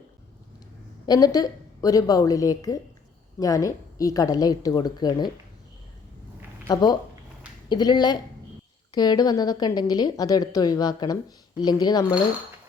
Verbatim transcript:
എന്നിട്ട് ഒരു ബൗളിലേക്ക് ഞാൻ ഈ കടല ഇട്ട് കൊടുക്കുകയാണ്. അപ്പോൾ ഇതിലുള്ള കേട് വന്നതൊക്കെ ഉണ്ടെങ്കിൽ അതെടുത്ത് ഒഴിവാക്കണം. ഇല്ലെങ്കിൽ നമ്മൾ